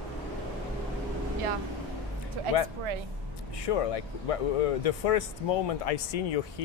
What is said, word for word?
Yeah, to explain. Sure, like uh, the first moment I seen you here.